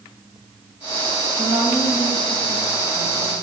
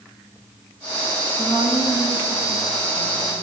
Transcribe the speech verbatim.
Jumali